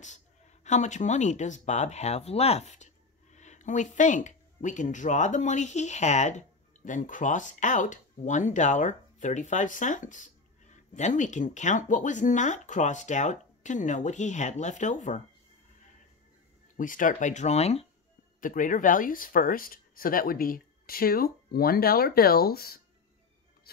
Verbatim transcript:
How much money does Bob have left? And we think we can draw the money he had, then cross out one dollar and thirty-five cents. Then we can count what was not crossed out to know what he had left over. We start by drawing the greater values first, so that would be two one dollar bills.